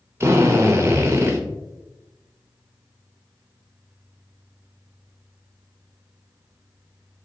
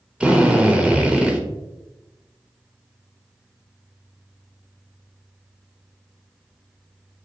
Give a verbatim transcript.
(no speech)